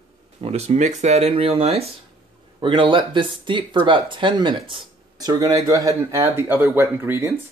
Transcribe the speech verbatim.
We'll just mix that in real nice. We're going to let this steep for about ten minutes. So we're going to go ahead and add the other wet ingredients.